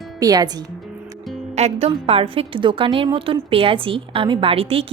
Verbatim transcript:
পেঁয়াজি। একদম পারফেক্ট দোকানের মতন পেঁয়াজি আমি বাড়িতেই